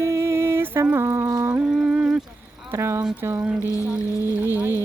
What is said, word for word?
สมองตรองจงดี